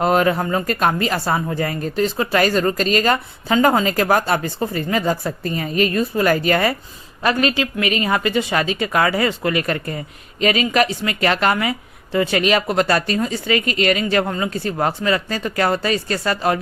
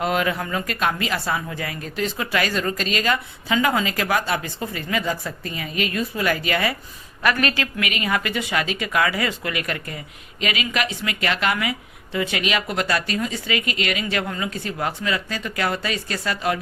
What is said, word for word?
और हम लोग के काम भी आसान हो जाएंगे। तो इसको ट्राई ज़रूर करिएगा। ठंडा होने के बाद आप इसको फ्रिज में रख सकती हैं। ये यूज़फुल आइडिया है। अगली टिप मेरी यहाँ पे जो शादी के कार्ड है उसको लेकर के है। ईयरिंग का इसमें क्या काम है, तो चलिए आपको बताती हूँ। इस तरह की ईयरिंग जब हम लोग किसी बॉक्स में रखते हैं तो क्या होता है, इसके साथ और